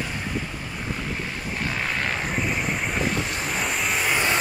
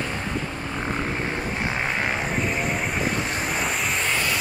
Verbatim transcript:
(no speech)